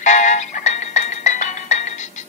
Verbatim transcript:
(no speech)